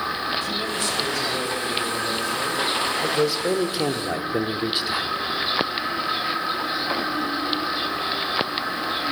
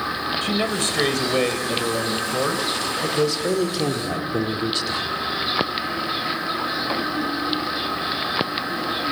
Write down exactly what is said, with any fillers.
She never strays away later on the court. It was early candlelight when we reached them.